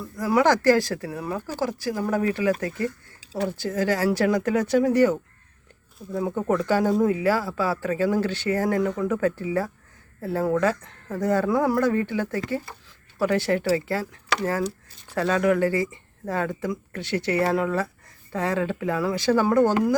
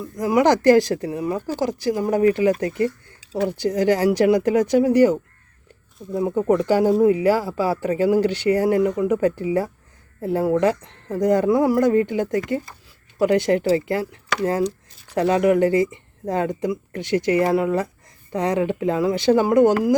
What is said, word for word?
നമ്മുടെ അത്യാവശ്യത്തിന് നമുക്ക് കുറച്ച് നമ്മുടെ വീട്ടിലത്തേക്ക് കുറച്ച് ഒരു അഞ്ചെണ്ണത്തിൽ വെച്ചാൽ മതിയാവും. അപ്പോൾ നമുക്ക് കൊടുക്കാനൊന്നുമില്ല. അപ്പോൾ അത്രയ്ക്കൊന്നും കൃഷി ചെയ്യാൻ എന്നെ കൊണ്ട് പറ്റില്ല എല്ലാം കൂടെ. അത് കാരണം നമ്മുടെ വീട്ടിലത്തേക്ക് കുറേശ്ശായിട്ട് വയ്ക്കാൻ ഞാൻ സലാഡ് വെള്ളരി അടുത്തും കൃഷി ചെയ്യാനുള്ള തയ്യാറെടുപ്പിലാണ്. പക്ഷെ നമ്മൾ ഒന്ന്